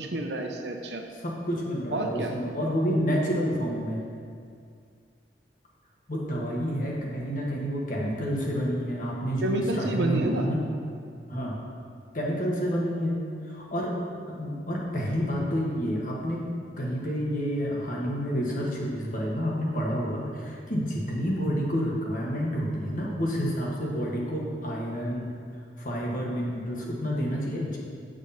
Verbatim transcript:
कुछ मिल रहा है इससे अच्छा। सब कुछ मिल रहा है और क्या? उसी में, और वो भी नेचुरल फॉर्म में। वो दवाई है कहीं ना कहीं, वो केमिकल से बनी है, आपने जो केमिकल से ही स्टार्टिंग में बनी है बोला ना। ना। हाँ, केमिकल से बनी है। और और पहली बात तो ये, आपने कहीं पे ये हाल ही में रिसर्च हुई इस बारे में, आपने पढ़ा होगा कि जितनी बॉडी को रिक्वायरमेंट होती है ना, उस हिसाब से बॉडी को आयरन, फाइबर, मिनरल्स उतना देना चाहिए।